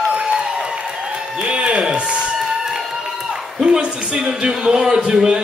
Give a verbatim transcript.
Yes. Who wants to see them do more duets?